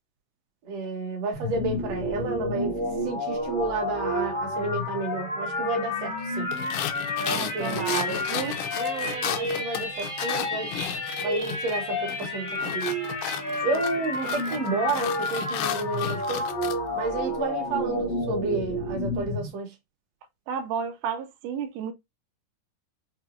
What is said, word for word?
É, vai fazer bem para ela, ela vai se sentir estimulada a, a se alimentar melhor. Eu acho que vai dar certo, sim. É, acho que vai dar certo, vai, vai tirar essa preocupação da cabeça. Eu vou ter que ir embora, porque eu tenho que ir, mas aí tu vai me falando sobre as atualizações. Tá bom, eu falo sim aqui.